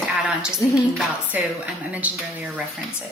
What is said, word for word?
add on, just thinking mm-hmm. about, so um, I mentioned earlier references.